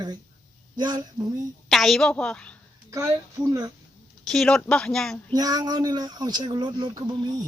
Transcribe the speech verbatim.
ยาแล้วบ่มีไก่บ่พอไก่พุ่นน่ะขี่รถบ่ย่างย่างเอานี่แหละเอาใช้กับรถรถก็บ่มี